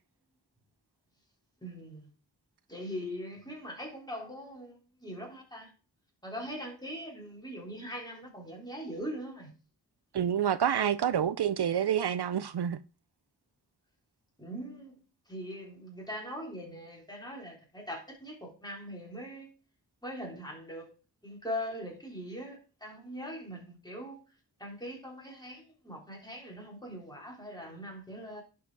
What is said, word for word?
Ừm. Vậy thì khuyến mãi cũng đâu có nhiều lắm hả ta? Mà tao thấy đăng ký ví dụ như hai năm nó còn giảm giá dữ nữa mày. Ừ, nhưng mà có ai có đủ kiên trì để đi hai năm không? Ừm, thì người ta nói vậy nè, người ta nói là phải tập ít nhất một năm thì mới mới hình thành được cơ hay là cái gì á, tao không nhớ, nhưng mình kiểu đăng ký có mấy tháng, một hai tháng rồi nó không có hiệu quả, phải là năm trở lên.